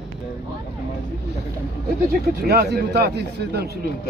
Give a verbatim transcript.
انت جيك يا سيدي تعطي السيدان شلون